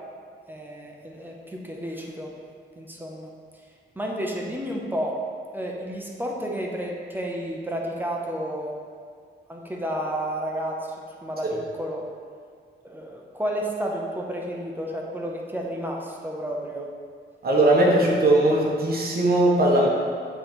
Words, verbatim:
è, è più che lecito, insomma. Ma invece dimmi un po', eh, gli sport che hai, pre- che hai praticato anche da ragazzo, insomma da sì. piccolo, eh, qual è stato il tuo preferito, cioè quello che ti è rimasto proprio? Allora, a me è piaciuto moltissimo palla,